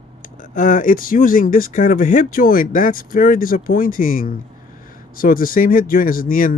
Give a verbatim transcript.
uh, it's using this kind of a hip joint. That's very disappointing. So it's the same hip joint as Neo